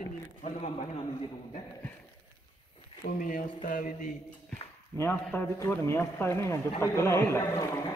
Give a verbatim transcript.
ඔන්න මම බහිනවා නිදියට උන්ට. කො මේ අවස්ථාවේදී මේ අවස්ථාවේදී කොහොමද මේ අවස්ථාවේ නේ යන්න දෙපා කියලා ඇවිල්ලා.